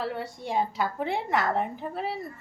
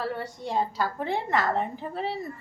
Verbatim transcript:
ভালোবাসি আর ঠাকুরের নারায়ণ ঠাকুরের